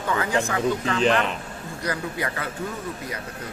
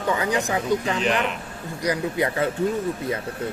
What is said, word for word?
Tokannya satu kamar, bukan rupiah. Kalau dulu rupiah, betul.